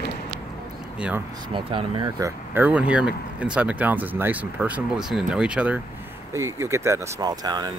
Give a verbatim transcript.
You know, small town America. Everyone here inside McDonald's is nice and personable. They seem to know each other. You'll get that in a small town. And